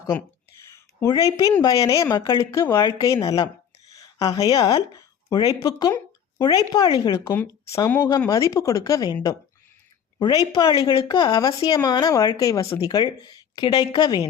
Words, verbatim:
ஆகும். உழைப்பின் பயனே மக்களுக்கு வாழ்க்கை நலம். ஆகையால் உழைப்புக்கும் உழைப்பாளிகளுக்கும் சமூகம் மதிப்பு கொடுக்க வேண்டும். உழைப்பாளிகளுக்கு அவசியமான வாழ்க்கை வசதிகள் கிடைக்க வேண்டும்.